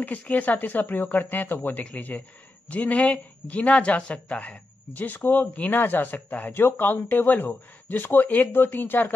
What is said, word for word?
किसके साथ इसका प्रयोग करते हैं तो वो देख लीजिए, जिन्हें गिना जा सकता है, जिसको गिना जा सकता है, जो काउंटेबल हो, जिसको एक दो तीन चार